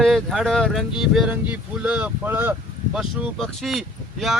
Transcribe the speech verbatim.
झाड, रंगी बेरंगी फुलं, फळं, पशु पक्षी या